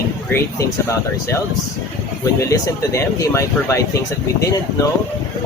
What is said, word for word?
great things about ourselves. When we listen to them, they might provide things that we didn't know